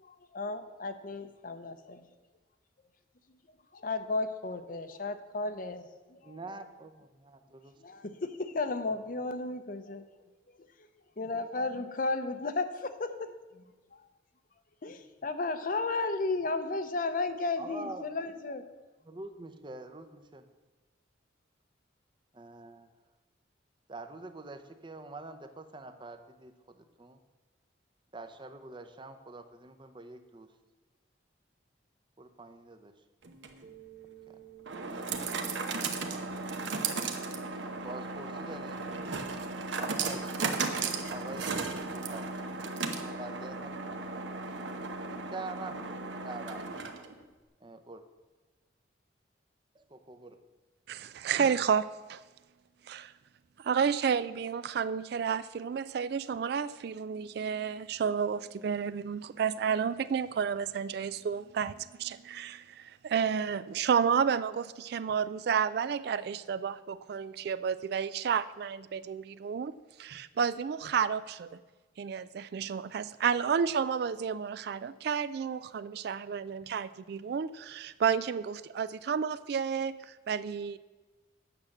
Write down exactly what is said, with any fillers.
اه هتلاقي استعمل. شاید باگ خورده، شاید کاله. نه بابا نه درست. یعنی مافیا حالو میکشه. یه نفر رو کال بود نفر نفر خواه علی هم فشر من کردی فلان شد. روز میشه روز میشه در روز گذشته که اومدن دفاع سه نفر دیدید خودتون. در شب گذشته هم خداحافظی میکنیم با یک دوست. برو پایین داداش. بازپرسی داریم. درمم درمم برو اسکوپو برو. خیلی خوب آقای شلبی، اون خانومی که رفت بیرون به سایت شما رفت بیرون دیگه، شما گفتی بره بیرون. خب پس الان فکر نمی کنم مثلا جای صحبت باشه. شما به ما گفتی که ما روز اول اگر اشتباه بکنیم توی بازی و یک شهروند بدیم بیرون بازیمون خراب شده، یعنی از ذهن شما. پس الان شما بازی ما رو خراب کردیم، خانم شهروندم کردی بیرون با اینکه میگفتی آزیتا مافیاه ولی